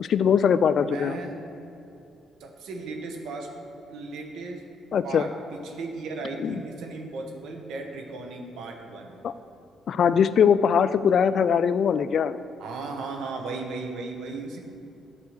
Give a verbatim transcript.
उसकी तो बहुत सारे पार्ट आ चुके हैं। मैं सबसे लेटेस्ट पास लेटेस्ट अच्छा। पार्ट पिछले ईयर आई थी, mission impossible dead recording part one. हाँ, जिस पे वो पहाड़ से कुदाया था गाड़ी, वो वाले क्या? हाँ हाँ हाँ, वही वही वही वही उसी